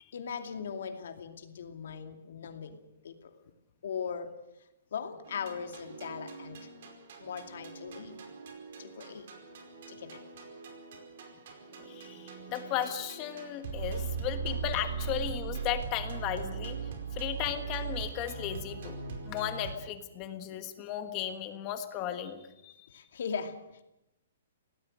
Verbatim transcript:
Imagine no one having to do mind numbing paper or long hours of data entry, more time to live, to create, to connect. The question is, will people actually use that time wisely? Free time can make us lazy too. More Netflix binges, more gaming, more scrolling. Yeah,